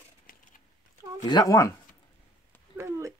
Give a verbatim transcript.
Is that one? Little